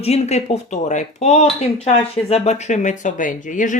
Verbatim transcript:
godzinkę i półtorej. Po tym czasie zobaczymy, co będzie. Jeżeli